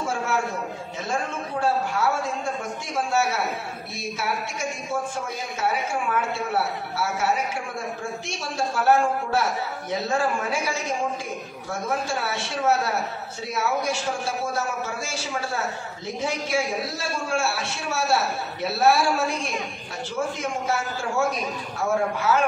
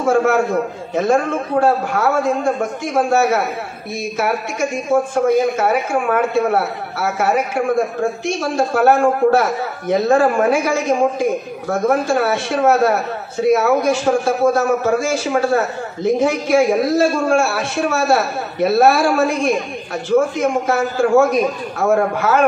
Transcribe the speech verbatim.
ಬರಬಾರದು. ಎಲ್ಲರಲ್ಲೂ ಕೂಡ ಭಾವದಿಂದ ಭಕ್ತಿ ಬಂದಾಗ ಈ ಕಾರ್ತಿಕ ದೀಪೋತ್ಸವ ಏನು ಕಾರ್ಯಕ್ರಮ ಮಾಡ್ತೀವಲ್ಲ ಆ ಕಾರ್ಯಕ್ರಮದ ಪ್ರತಿ ಒಂದು ಫಲನೂ ಕೂಡ ಎಲ್ಲರ ಮನೆಗಳಿಗೆ ಮುಟ್ಟಿ ಭಗವಂತನ ಆಶೀರ್ವಾದ ಶ್ರೀ ಆವುಗೇಶ್ವರ ತಪೋಧಾಮ ಪರದೇಶಿ ಮಠದ ಲಿಂಗೈಕ್ಯ ಎಲ್ಲ ಗುರುಗಳ ಆಶೀರ್ವಾದ ಎಲ್ಲರ ಮನೆಗೆ ಆ ಜ್ಯೋತಿಯ ಮುಖಾಂತರ ಹೋಗಿ ಅವರ ಬಾಳ